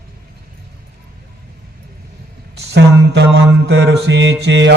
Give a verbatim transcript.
संत मंत ऋषीचे